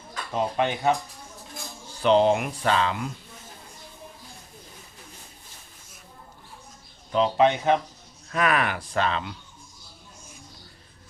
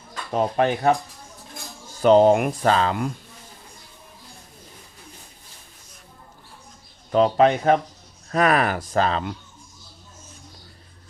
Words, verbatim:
ต่อไปครับสองสามต่อไปครับห้าสาม